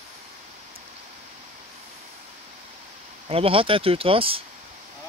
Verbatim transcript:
Han har bare hatt ett utras.